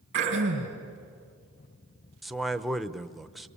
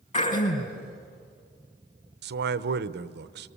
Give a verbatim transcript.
So I avoided their looks.